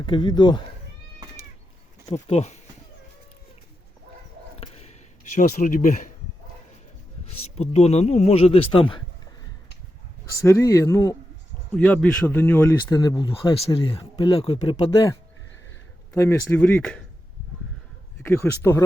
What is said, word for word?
Таке відео. Тобто зараз вроді би з поддона, ну може десь там сиріє, ну я більше до нього лізти не буду, хай сиріє. Пилякою припаде, там якщо в рік якихось сто грамів